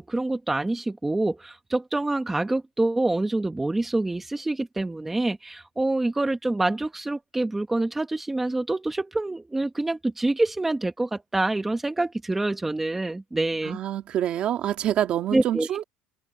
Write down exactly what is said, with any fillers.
그런 것도 아니시고 적정한 가격도 어느 정도 머릿속에 있으시기 때문에 어 이거를 좀 만족스럽게 물건을 찾으시면서도 또 '쇼핑을 그냥 또 즐기시면 될 것 같다.' 이런 생각이 들어요 저는. 네. 아 그래요? 아 제가 너무 좀 네네. 충